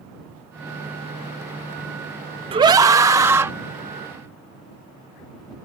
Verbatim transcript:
(no speech)